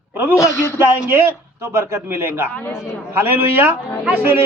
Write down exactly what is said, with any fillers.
प्रभु का गीत गाएंगे तो बरकत मिलेगा। हालेलुया। इसीलिए